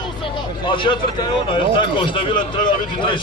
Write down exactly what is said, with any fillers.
A četvrta je ona, jer tako, što je bila, treba biti treća.